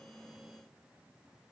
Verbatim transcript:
(no speech)